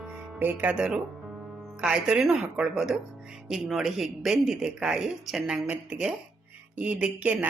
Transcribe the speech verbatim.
ಬೇಕಾದರೂ ಕಾಯಿ ತುರಿನೂ ಹಾಕ್ಕೊಳ್ಬೋದು. ಈಗ ನೋಡಿ ಹೀಗೆ ಬೆಂದಿದೆ ಕಾಯಿ ಚೆನ್ನಾಗಿ ಮೆತ್ತಗೆ. ಇದಕ್ಕೆ